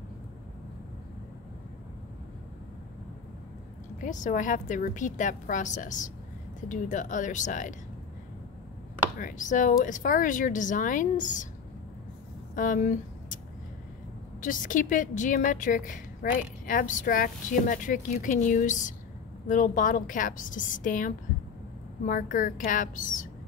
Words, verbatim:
Okay, so I have to repeat that process to do the other side. Alright, so as far as your designs, um, just keep it geometric, right? Abstract, geometric. You can use little bottle caps to stamp, marker caps,